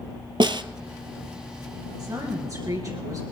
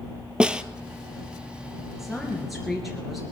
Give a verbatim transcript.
Simon Screech was